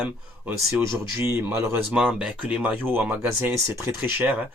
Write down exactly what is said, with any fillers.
On sait aujourd'hui malheureusement ben, que les maillots en magasin c'est très très cher. Hein.